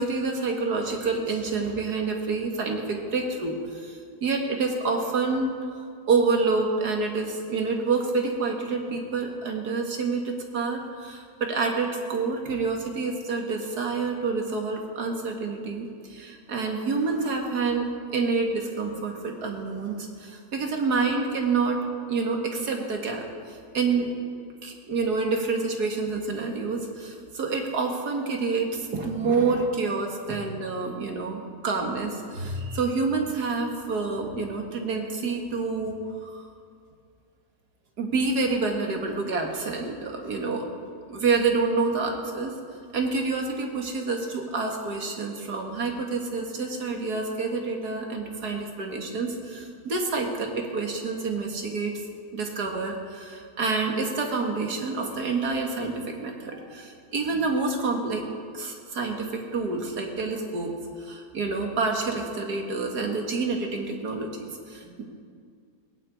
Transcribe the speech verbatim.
the psychological engine behind every scientific breakthrough. Yet it is often overlooked, and it is you know it works very quietly and people underestimate its power. But at its core, curiosity is the desire to resolve uncertainty. And humans have an innate discomfort with unknowns because the mind cannot, you know, accept the gap in, you know, in different situations and scenarios. So it often creates more chaos than, uh, you know, calmness. So humans have, uh, you know, tendency to be very vulnerable to gaps and, uh, you know, where they don't know the answers. And curiosity pushes us to ask questions from hypotheses, test ideas, gather data, and to find explanations. This cycle, it questions, investigates, discover, and is the foundation of the entire scientific method. Even the most complex scientific tools like telescopes, you know, partial accelerators, and the gene editing technologies,